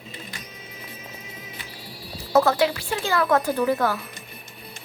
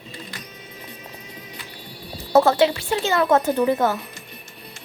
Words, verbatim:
어 갑자기 피살기 나올 것 같아 노래가.